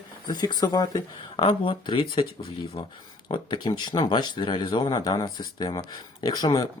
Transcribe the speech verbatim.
зафіксувати, або тридцять вліво. От таким чином, бачите, реалізована дана система. Якщо ми